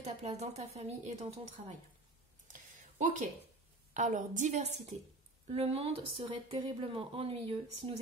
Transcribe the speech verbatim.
ta place dans ta famille et dans ton travail. Ok, alors diversité. Le monde serait terriblement ennuyeux si nous